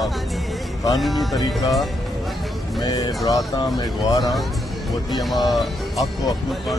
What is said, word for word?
कानूनी तरीका में बराता में गुआरा वो थी अमा हक हकूक